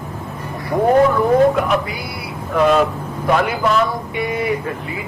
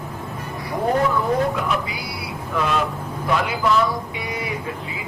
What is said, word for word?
जो लोग अभी तालिबान के लीडर